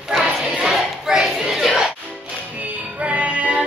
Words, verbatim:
Bryce can do it! Bryce can do it!